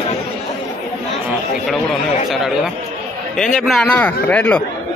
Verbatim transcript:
ఇక్కడ కూడా ఉన్నాయి, ఒకసారి అడుగుదాం. ఏం చెప్పినా అన్న రేట్లు?